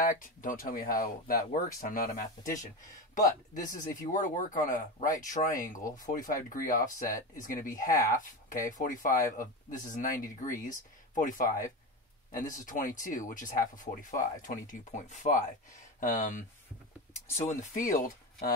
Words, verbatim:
Don't tell me how that works. I'm not a mathematician. But this is, if you were to work on a right triangle, forty-five degree offset is going to be half, okay, forty-five of, this is ninety degrees, forty-five, and this is twenty-two, which is half of forty-five, twenty-two point five. Um, so in the field,